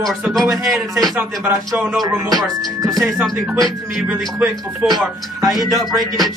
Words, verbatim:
So go ahead and say something, but I show no remorse. So say something quick to me really quick before I end up breaking the